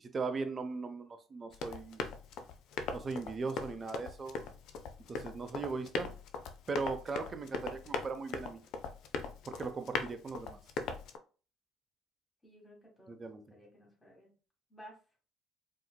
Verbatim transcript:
Si te va bien, no, no, no, no, soy, no soy envidioso ni nada de eso. Entonces no soy egoísta. Pero claro que me encantaría que me fuera muy bien a mí. Porque lo compartiría con los demás. Sí, yo creo que a todos nos gustaría que nos fuera bien. Vas.